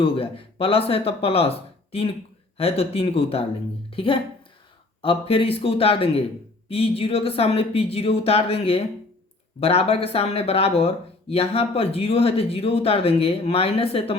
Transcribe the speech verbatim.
हो गया, प्लस है तो प्लस, तीन है तो तीन को उतार लेंगे, ठीक है। अब फिर इसको उतार देंगे, पी जीरो के सामने पी जीरो उतार देंगे, बराबर के सामने बराबर, यहाँ पर जीरो है तो जीरो उतार देंगे, माइनस है तो